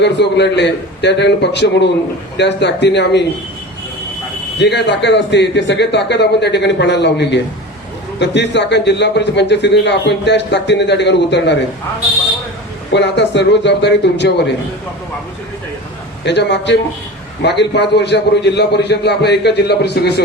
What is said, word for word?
नगरसेवक लढले त्या ठिकाणी पक्ष म्हणून त्याच ताकदीने आम्ही जे काही ताकद असते ते सगळे ताकद आपण त्या ठिकाणी पणाला लावलेली आहे. तर तीच ताकद जिल्हा परिषद पंचायत समितीला आपण त्याच ताकदीने त्या ठिकाणी उतरणार आहे. पण आता सर्व जबाबदारी तुमच्यावर आहे. याच्या मागचे मागील पाच वर्षापूर्वी जिल्हा परिषदला आपला एकच जिल्हा परिषद सदस्य